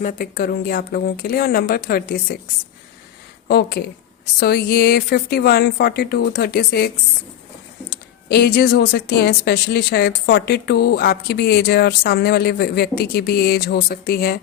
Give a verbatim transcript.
मैं पिक करूँगी आप लोगों के लिए, और नंबर थर्टी सिक्स। ओके, सो ये fifty one, forty two, thirty six edges हो सकती हैं, स्पेशली शायद फोर्टी टू आपकी भी एज है और सामने वाले व्यक्ति की भी एज हो सकती है।